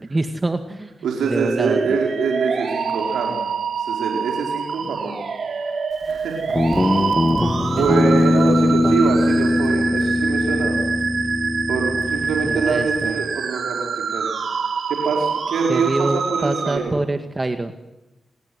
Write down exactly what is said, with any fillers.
¿Listo? Usted De una, ese, bro. e- en ese cinco jam. Usted es el ese cinco jamón. Bueno, sí, lo- sí, va, sí lo cogió. Eso sí me sonaba. Por simplemente la Eso. letra, por lo gramatical. ¿Qué pas, qué ¿Qué río pasa río por el pasa por Cairo? el Cairo?